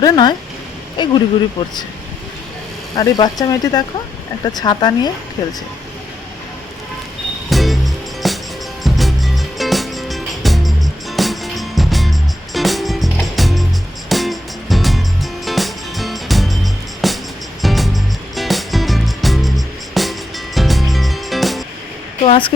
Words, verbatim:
নয়, এই ঘুরি ঘুরি পড়ছে। আর এই বাচ্চা মেয়েটি দেখো একটা ছাতা নিয়ে খেলছে। তো আজকে